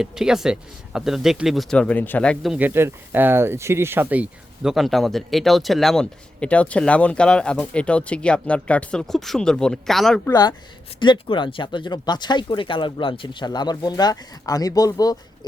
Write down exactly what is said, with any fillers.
ঠিক আছে, আপনারা দেখলেই বুঝতে পারবেন ইনশাআল্লাহ। একদম গেটের সিঁড়ির সাথেই দোকানটা আমাদের। এটা হচ্ছে লেমন, এটা হচ্ছে লেমন কালার এবং এটা হচ্ছে কি আপনার টার্সেল। খুব সুন্দর বোন, কালারগুলা সিলেক্ট করে আনছে, আপনার জন্য বাছাই করে কালারগুলো আনছে ইনশাআল্লাহ আমার বোনরা। আমি বলবো